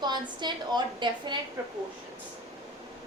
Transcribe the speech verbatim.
Constant और definite proportions.